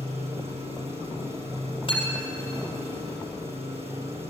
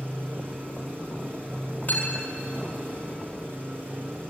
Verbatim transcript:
(no speech)